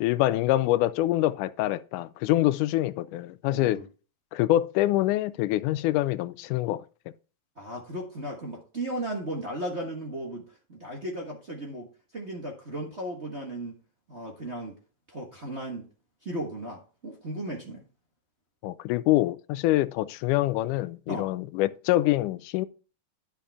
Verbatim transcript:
일반 인간보다 조금 더 발달했다. 그 정도 수준이거든. 사실 그것 때문에 되게 현실감이 넘치는 것 같아. 아, 그렇구나. 그럼 막 뛰어난 뭐 날아가는 뭐, 뭐 날개가 갑자기 뭐 생긴다 그런 파워보다는 아, 그냥 더 강한 히로구나. 어, 궁금해지네. 어, 그리고 사실 더 중요한 거는 어, 이런 외적인 힘